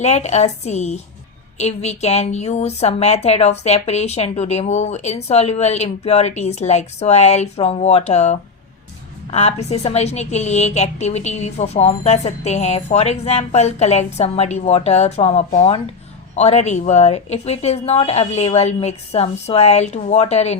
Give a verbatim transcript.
Let us see if we can use some method of separation to remove insoluble impurities like soil from water. आप इसे समझने के लिए एक activity भी परफॉर्म कर सकते हैं. For example, collect some muddy water from a pond or a river. If it is not available, mix some soil to water in